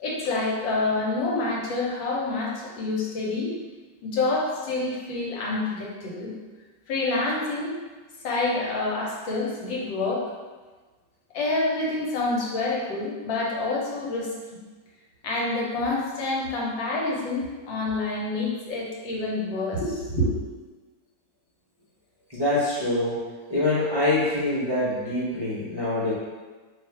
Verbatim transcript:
It's like uh, no matter how much you study, jobs still feel unpredictable. Freelancing, side uh, hustles, gig work, everything sounds very cool but also risky. And the constant comparison online makes it even worse. That's true. Even I feel that deeply nowadays.